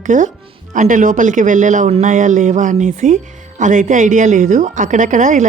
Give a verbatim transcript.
అంటే లోపలికి వెళ్ళేలా ఉన్నాయా లేవా అనేసి అదైతే ఐడియా లేదు. అక్కడక్కడ ఇలా